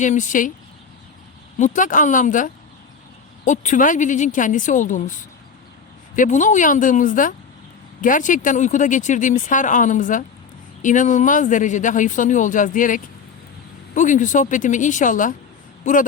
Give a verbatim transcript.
diyeceğimiz şey mutlak anlamda o tümel bilincin kendisi olduğumuz ve buna uyandığımızda gerçekten uykuda geçirdiğimiz her anımıza inanılmaz derecede hayıflanıyor olacağız diyerek bugünkü sohbetimi inşallah burada